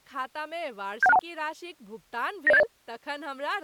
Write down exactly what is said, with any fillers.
खाता मे वार्षिकी राशिक भुगतान भेल तखन हमरा